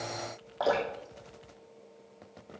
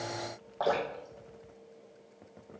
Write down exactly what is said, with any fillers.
(no speech)